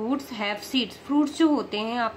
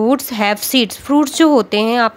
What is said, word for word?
fruits have seeds, fruits जो होते हैं आप